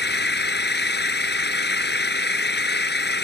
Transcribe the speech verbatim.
(no speech)